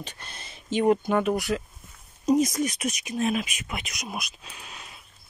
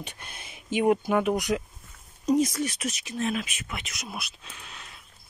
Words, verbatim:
И вот надо уже низ листочки, наверное, общипать уже может.